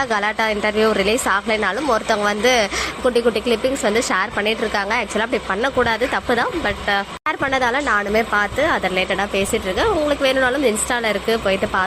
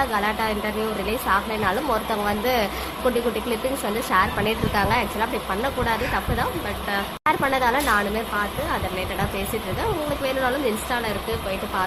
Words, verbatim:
கலாட்டா interview release ஆகலைனாலும் ஒருத்தவங்க வந்து குட்டி குட்டி கிளிப்பிங்ஸ் வந்து ஷேர் பண்ணிட்டு இருக்காங்க. ஆக்சுவலாக அப்படி பண்ணக்கூடாது, தப்பு தான். பட் ஷேர் பண்ணதால நானுமே பார்த்து அதை ரிலேட்டடாக பேசிட்டு இருக்கேன். உங்களுக்கு வேணும்னாலும் இன்ஸ்டாவில் இருக்குது, போயிட்டு பார்த்து